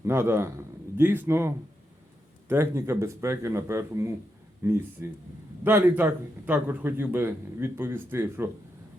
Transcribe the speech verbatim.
Надо дійсно техніка безпеки на першому місці. Далі так, також хотів би відповісти, що